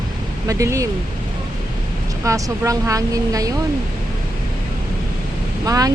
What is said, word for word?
Madilim. Tsaka sobrang hangin ngayon. Mahangin.